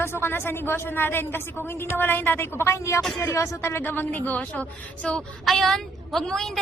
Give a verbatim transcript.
seryoso ka na sa negosyo natin kasi kung hindi nawala yung tatay ko, baka hindi ako seryoso talaga magnegosyo. So, ayun, wag mong